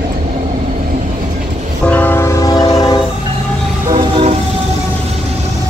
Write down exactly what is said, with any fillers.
(no speech)